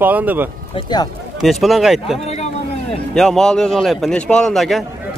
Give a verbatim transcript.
bağlandı bu? Neç bilan qaytdi? Ya mal o'zing olyapman. Neç bağlandı aka?